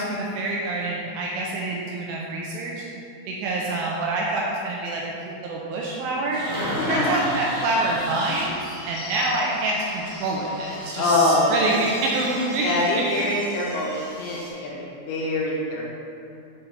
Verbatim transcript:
to the fairy garden, I guess I didn't do enough research because um, what I thought was going to be like a cute little bush flower, turns out that flower vine, and now I can't control it. It's just oh. spreading. Yeah, you're very careful. It is very careful.